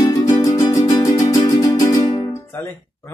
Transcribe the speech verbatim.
¿Sale?